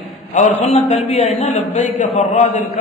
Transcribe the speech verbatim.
அவர் சொன்ன தல்பியா என்ன? லப்பைக ஃபர்ராதில்